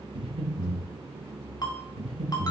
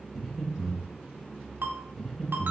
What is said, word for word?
(no speech)